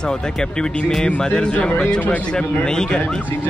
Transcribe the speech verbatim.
ऐसा होता है कैप्टिविटी में मदर्स जो है बच्चों को एक्सेप्ट नहीं करती।